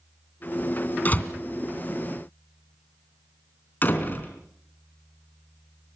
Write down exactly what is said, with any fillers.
(no speech)